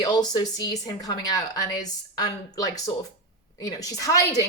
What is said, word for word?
also sees him coming out and is, and like sort of, you know, she's hiding